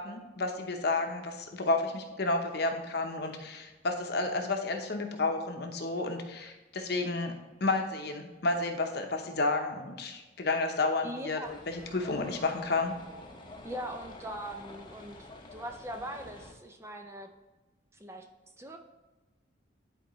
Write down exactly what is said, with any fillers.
was sie mir sagen, was worauf ich mich genau bewerben kann und was das all also, was sie alles von mir brauchen und so. Und deswegen mal sehen mal sehen, was da was sie sagen und wie lange das dauern wird Ja, und welche Prüfungen ich machen kann. ja, und, ähm und du hast ja beides. Ich meine, vielleicht du